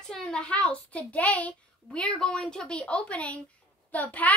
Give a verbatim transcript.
in the house. Today we're going to be opening the pack